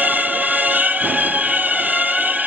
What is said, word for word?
(no speech)